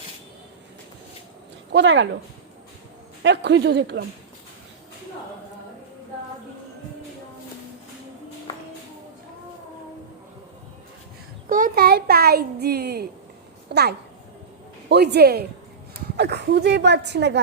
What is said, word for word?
কোথায় গেল? এক্ষুনি তো দেখলাম। কোথায় পাইছি? কোথায়? ওই যে খুঁজেই পাচ্ছি না।